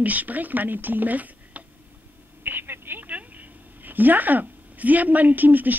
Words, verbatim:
Ein Gespräch, mein Intimes. Ich mit Ihnen? Ja, Sie haben mein intimes Gespräch.